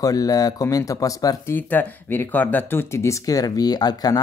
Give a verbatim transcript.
col commento post partita. Vi ricordo a tutti di iscrivervi al canale